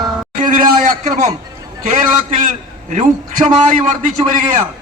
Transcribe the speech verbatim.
എതിരായ അക്രമം കേരളത്തിൽ രൂക്ഷമായി വർദ്ധിച്ചു വരികയാണ്.